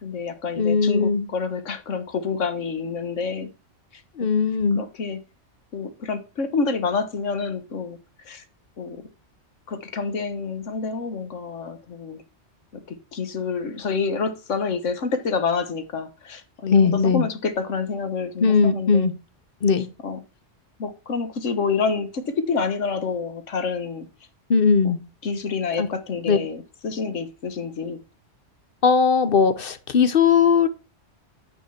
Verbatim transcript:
근데 약간 이제 중국 음. 거를 보니까 그런 거부감이 있는데 그 음. 그렇게 또 그런 플랫폼들이 많아지면은 또 뭐 그렇게 경쟁 상대로 뭔가 더 이렇게 기술 저희로서는 이제 선택지가 많아지니까 '어 이런 네 것도 써 보면 네. 좋겠다.' 그런 생각을 좀 음 했었는데 음. 네. 어 뭐 그럼 굳이 뭐 이런 챗지피티가 아니더라도 다른 뭐 음음. 기술이나 앱 아 같은 네. 게 쓰시는 게 있으신지. 어 뭐 기술